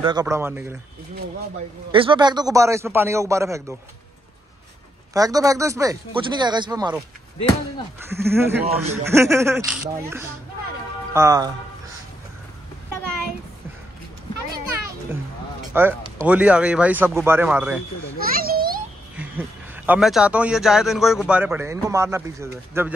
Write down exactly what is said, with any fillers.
कपड़ा मारने के लिए इसमें होगा बाइक। इसमें फेंक दो गुब्बारा, इसमें पानी का गुब्बारा फेंक दो, फेंक दो फेंक दो। इस पे कुछ नहीं कहेगा, इस पे मारो। देना देना हाँ होली आ गई भाई, सब गुब्बारे मार रहे हैं। अब मैं चाहता हूँ ये जाए तो इनको ये गुब्बारे पड़े, इनको मारना पीछे से जब